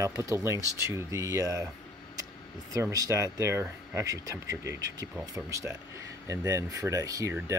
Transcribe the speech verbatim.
I'll put the links to the, uh, the thermostat there, actually temperature gauge, I keep calling thermostat, and then for that heater down.